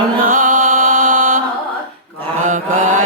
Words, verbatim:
Allah